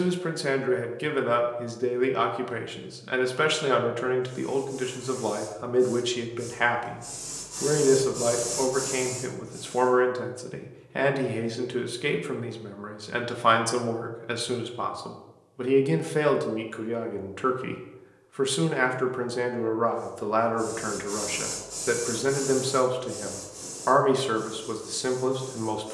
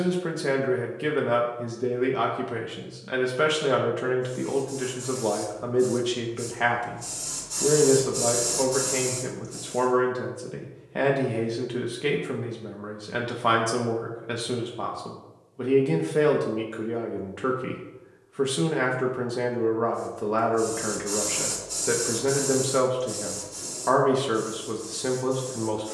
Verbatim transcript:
As Prince Andrew had given up his daily occupations, and especially on returning to the old conditions of life amid which he had been happy, weariness of life overcame him with its former intensity, and he hastened to escape from these memories and to find some work as soon as possible. But he again failed to meet Kubyagin in Turkey, for soon after Prince Andrew arrived, the latter returned to Russia, that presented themselves to him. Army service was the simplest and most